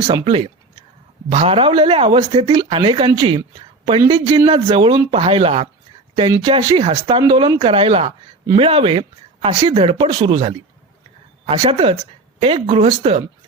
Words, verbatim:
संपले. भारावलेल्या अवस्थेतील अनेकांची पंडितजींना जवळून पाहायला, त्यांच्याशी हस्तांदोलन करायला मिळावे अशी धडपड सुरू झाली. अशातच एक गृहस्थ